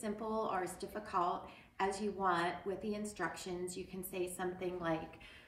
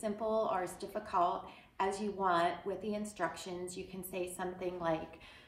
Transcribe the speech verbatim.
simple or as difficult as you want with the instructions. You can say something like,